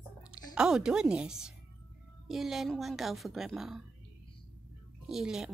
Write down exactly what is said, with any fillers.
Oh, doing this. You letting one go for Grandma. You let